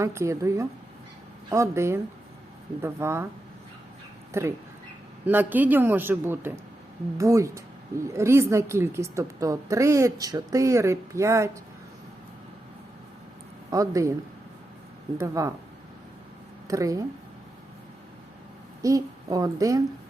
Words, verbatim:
Накидую. Один, два, три. Накидів може бути будь різна кількість, тобто три, чотири, п'ять. Один, два, три. І один,